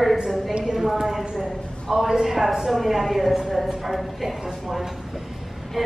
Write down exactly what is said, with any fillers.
and thinking lines and always have so many ideas that it's hard to pick just one.